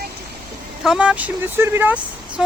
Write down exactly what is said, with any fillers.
Tamam, şimdi sür biraz.